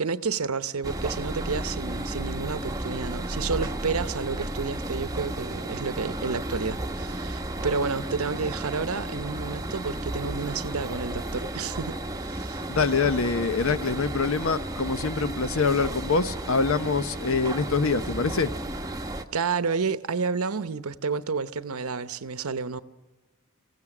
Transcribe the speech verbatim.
Que no hay que cerrarse, porque si no te quedas sin, sin ninguna oportunidad, ¿no? Si solo esperas a lo que estudiaste, yo creo que es lo que hay en la actualidad. Pero bueno, te tengo que dejar ahora en un momento porque tengo una cita con el doctor. Dale, dale, Heracles, no hay problema. Como siempre, un placer hablar con vos. Hablamos eh, en estos días, ¿te parece? Claro, ahí, ahí hablamos y pues te cuento cualquier novedad, a ver si me sale o no.